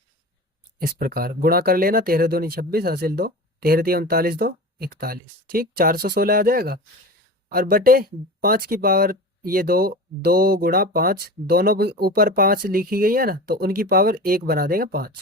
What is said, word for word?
इस प्रकार गुणा कर लेना, तेरह दूनी छब्बीस, हासिल दो, तेरह तीन उनतालीस, दो इकतालीस, ठीक, चार सौ सोलह आ जाएगा। और बटे पाँच की पावर ये दो, दो गुणा पाँच, दोनों ऊपर पाँच लिखी गई है ना, तो उनकी पावर एक बना देंगे पाँच,